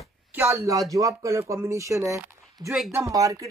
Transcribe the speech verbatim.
क्या लाजवाब colour combination है, जो एकदम मार्केट